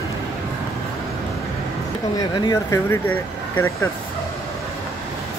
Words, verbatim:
Any your favorite characters?